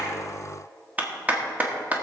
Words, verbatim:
(no speech)